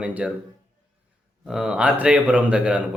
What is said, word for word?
ఆత్రేయపురం దగ్గర అనుకుంటా